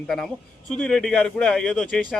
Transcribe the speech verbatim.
అంటున్నాము. సుధీర్ రెడ్డి గారు కూడా ఏదో చేసిన